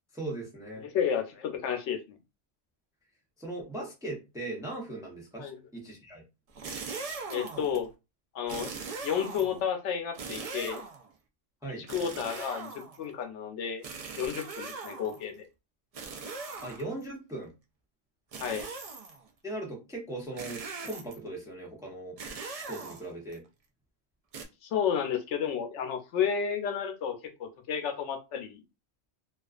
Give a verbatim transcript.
そうですね。せいや、ちょっと悲しいですね。そのバスケって何分なんですか、はい、いち試合。えっと、あの、よんクォーター制になっていて、はい、いちクォーターがじゅっぷんかんなので、よんじゅっぷんですね、合計で。あ、よんじゅっぷん。はい。ってなると結構そのコンパクトですよね、他のスポーツに比べて。そうなんですけど、でも、あの、笛が鳴ると結構時計が止まったり